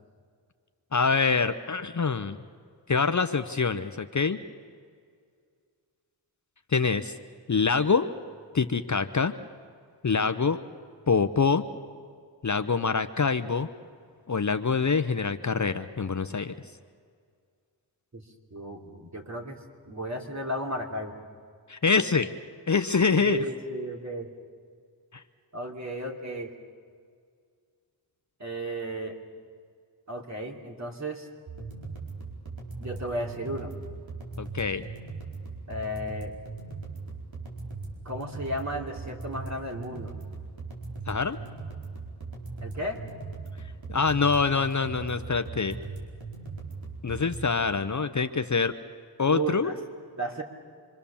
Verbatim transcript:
A ver, te voy a dar las opciones, ¿ok? Tenés lago Titicaca, lago Poopó, lago Maracaibo o lago de General Carrera en Buenos Aires. Pues, yo, yo creo que es- voy a decir el lago Maracaibo. Ese, ese Sí, es. sí, ok. Ok, ok. Eh, ok, entonces yo te voy a decir uno. Ok. Eh, ¿cómo se llama el desierto más grande del mundo? ¿Sahara? ¿El qué? Ah, no, no, no, no, no, espérate. No es el Sahara, ¿no? Tiene que ser Uh, otro. las, las